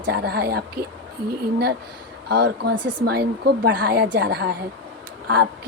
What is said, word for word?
जा रहा है, आपकी इनर और कॉन्शियस माइंड को बढ़ाया जा रहा है। आपकी